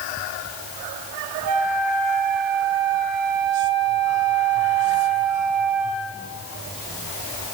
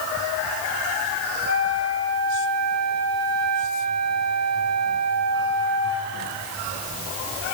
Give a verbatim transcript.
(no speech)